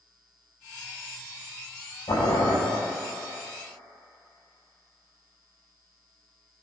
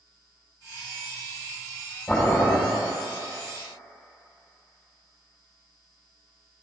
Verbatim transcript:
(no speech)